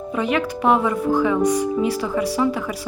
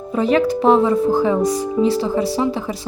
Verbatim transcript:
Проєкт Power for Health. Місто Херсон та Херсон.